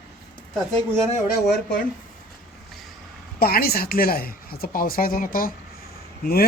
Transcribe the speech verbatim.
त्याचं एक उदाहरण एवढ्या वर पण पाणी साचलेलं आहे. आता पावसाळ्यातून आता नुये